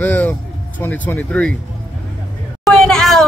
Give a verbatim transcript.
Well, twenty twenty-three. Win out.